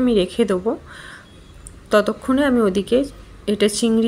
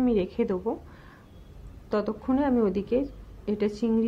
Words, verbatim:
আমি রেখে দেবো। ততক্ষণে আমি ওদিকে এটা চিংড়ি